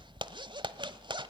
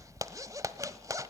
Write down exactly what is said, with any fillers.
(no speech)